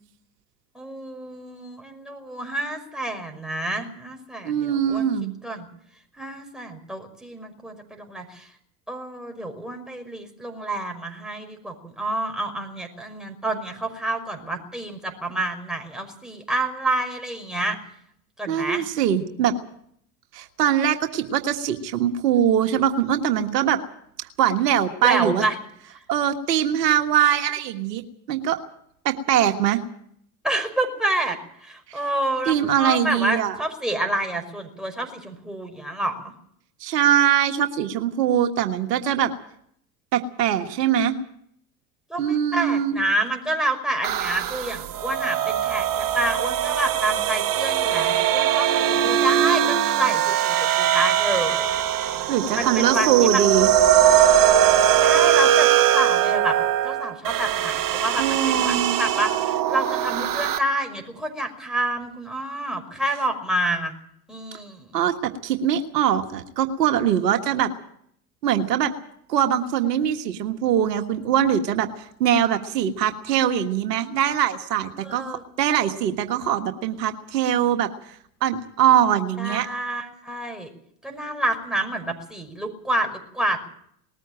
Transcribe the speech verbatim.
โอ้เอ็นดูห้าแสนนะห้าแสนอืเดี๋ยวอ้วนคิดก่อมนห้าแสนโต๊ะจีนมันควรจะเป็นโรงแรมเออเดี๋ยวอ้วนไปลิสต์โรงแรมมาให้ดีกว่าคุณอ้อเอาเอาเนี่ยตอนงั้นตอนเนี้ยคร่าวๆก่อนว่าธีมจะประมาณไหนเอาสีอะไรอะไรอย่างเงี้ยก่อนนั่ไหมนน่ะสิแบบตอนแรกก็คิดว่าจะสีชมพูใช่ป่ะคุณอ้นแต่มันก็แบบหวานแหววไปหรือว่าแหววไป เออธีมฮาวายอะไรอย่างนี้มันก็แปลกๆไหมแปลกๆโอ้แล้วคุณอ้ธีมอะไรอแบบว่าดีอ่ะ ชอบสีอะไรอ่ะส่วนตัวชอบสีชมพูอย่างเงี้ยเหรอใช่ชอบสีชมพูแต่มันก็จะแบบแปลกๆใช่ไหมก็อืไม่แปลกนะมมันก็แล้วแต่อันเนี้ยคืออย่างอ้วนอ่ะเป็นแขกใช่ปะอ้วนก็แบบตามใจเพื่อนอยู่แล้วเพื่อนชอบสีชมพูได้ก็ใส่ชุดสีชมพูได้เลยหรือจะมันเป็นคัลเลอร์ฟูวันที่แบบ ลดีใช่แล้วแต่เจ้าสาวเลยแบบเจ้าสาวชอบแบบไหนเพราะว่าแบโอบมันเป็นวันที่้แบบว่าเราจะทำให้เพื่อนได้ไงทุกคนอยากทำคุณอ้อแค่บอกมาอืมอ้อแบบคิดไม่ออกอ่ะก็กลัวแบบหรือว่าจะแบบเหมือนก็แบบกลัวบางคนไม่มีสีชมพูไงคุณอ้วนหรือจะแบบแนวแบบสีพาสเทลอย่างนี้ไหมได้หลายสายแต่เอก็ขออได้หลายสีแต่ก็ขอแบบเป็นพาสเทลแบบอ่อนๆอย่างไดเงี้ย้ก็น่ารักนะเหมือนแบบสีลูกกวาดลูกกวาด